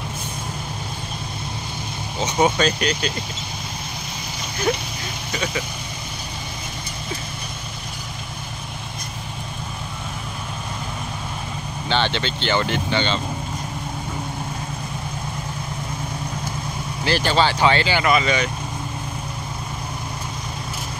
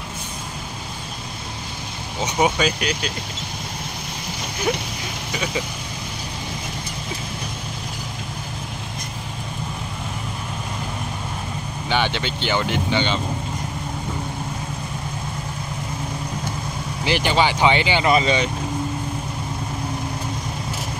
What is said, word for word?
โอ้ยน่าจะไปเกี่ยวดินนะครับนี่จังหวะถอยแน่นอนเลย